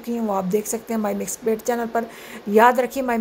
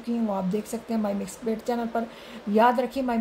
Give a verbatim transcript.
वो आप देख सकते हैं माई मिक्स प्लेट चैनल पर। याद रखिए माई